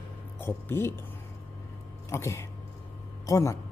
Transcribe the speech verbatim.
kopi, oke, okay. Konak.